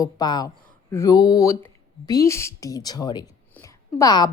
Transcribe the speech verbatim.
পাও রোদ বৃষ্টি ঝড়ে। বাবা